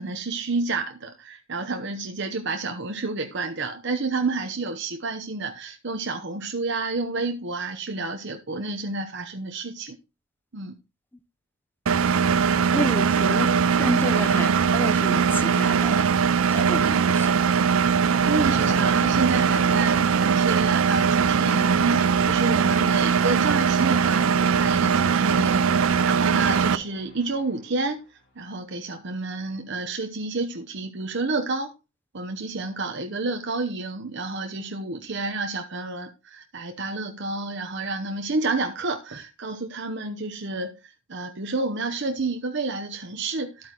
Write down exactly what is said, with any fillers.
能是虚假的，然后他们直接就把小红书给关掉，但是他们还是有习惯性的用小红书呀、用微博啊去了解国内正在发生的事情。嗯，那你觉得看这个还有什么其他的？因为学校现在还在一些呃就是我们每个假期的话会开一个然后呢就是一周五天。然后给小朋友们呃设计一些主题，比如说乐高，我们之前搞了一个乐高营，然后就是五天让小朋友们来搭乐高，然后让他们先讲讲课，告诉他们就是呃比如说我们要设计一个未来的城市，